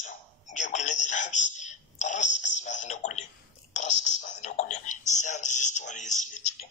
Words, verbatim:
جاب كل هذه الحبس براسك سمعتنا كل يوم براسك سمعتنا كل يوم ساعة جوستوار يا سميتني